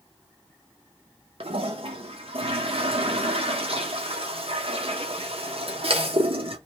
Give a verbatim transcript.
(no speech)